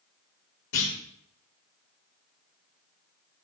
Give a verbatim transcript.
(no speech)